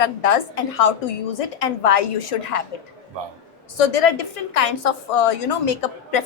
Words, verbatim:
product does and how to use it and why you should have it. Wow. So there are different kinds of, uh, you know, makeup preferences.